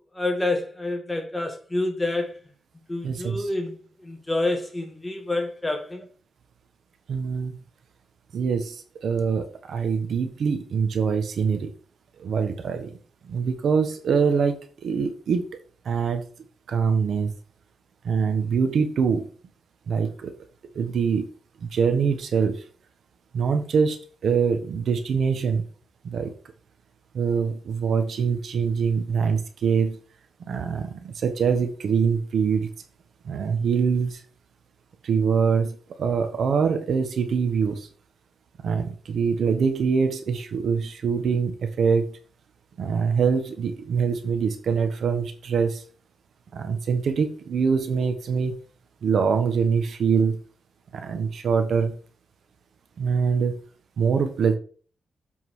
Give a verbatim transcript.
I'd like, I'd like to ask you that do Yes, you yes. en- enjoy scenery while traveling? Uh, yes, uh, I deeply enjoy scenery while driving because, uh, like, i- it adds calmness and beauty too. Like uh, the journey itself, not just a destination. Like uh, watching changing landscapes, uh, such as green fields, uh, hills, rivers, uh, or uh, city views, and create like they creates a shoo- a shooting effect, uh, helps the helps me disconnect from stress, and synthetic views makes me long journey feel and shorter and more pleasant.